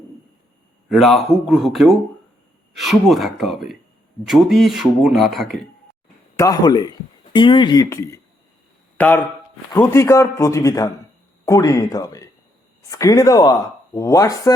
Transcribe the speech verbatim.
রাহু গ্রহকেও শুভ থাকতে হবে। যদি শুভ না থাকে তাহলে ইমিডিয়েটলি তার প্রতিকার প্রতিবিধান করে নিতে হবে। স্ক্রিনে দেওয়া হোয়াটসঅ্যাপ